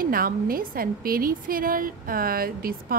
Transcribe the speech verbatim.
numbness and peripheral dysfunction